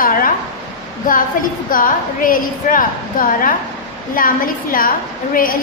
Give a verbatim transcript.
Gara, Ga alif ga, Re alif ra, Gara, Lam alif la, Re alif